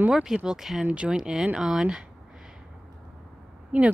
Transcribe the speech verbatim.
more people can join in on, you know,